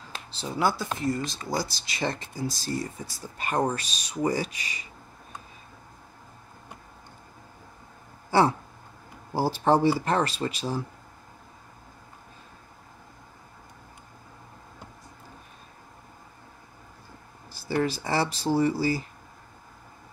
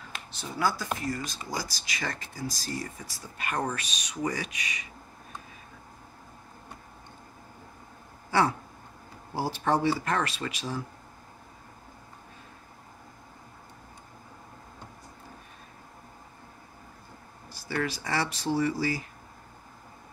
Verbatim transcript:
So not the fuse. Let's check and see if it's the power switch. Oh, well, it's probably the power switch then. So there's absolutely